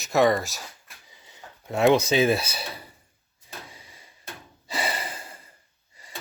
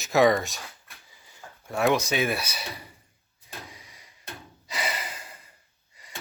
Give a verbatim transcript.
cars. But I will say this.